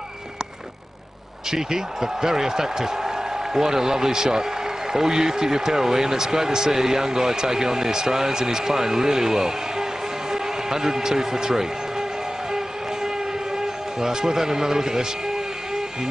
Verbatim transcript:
Cheeky, but very effective. What a lovely shot. All youth at your peril, and it's great to see a young guy taking on the Australians, and he's playing really well. one hundred and two for three. Well, it's worth having another look at this.